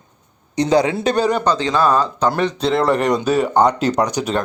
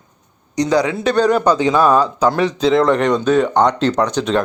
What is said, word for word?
இந்த ரெண்டு பேருமே பார்த்திங்கன்னா தமிழ் திரையுலகை வந்து ஆட்டி படைச்சிட்ருக்காங்க.